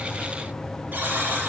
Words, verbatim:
(no speech)